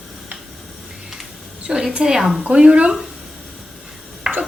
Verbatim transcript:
So, jetzt hätte ich am Goyurum. Çok